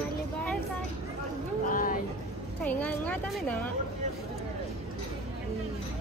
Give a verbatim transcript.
Bye bye. Bye. Thầy ngay ngay tới này nè.